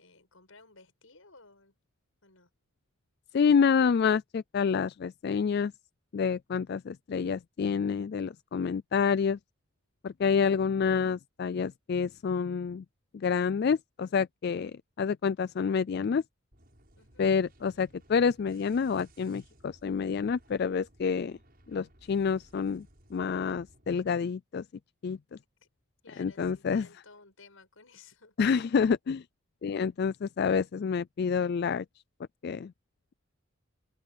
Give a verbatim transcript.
eh, comprar un vestido o, o no? Sí, nada más checa las reseñas de cuántas estrellas tiene, de los comentarios, porque hay algunas tallas que son grandes, o sea que, haz de cuenta, son medianas, Ujú. pero, o sea que tú eres mediana o aquí en México soy mediana, pero ves que los chinos son más delgaditos y chiquitos. Claro, sí, Entonces, tienen todo un tema con eso. sí, entonces a veces me pido large porque